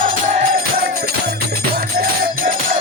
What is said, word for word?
(no speech)